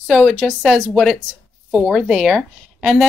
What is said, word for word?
So it just says what it's for there. And then